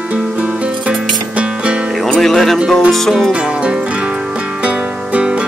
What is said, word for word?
They only let him go so long.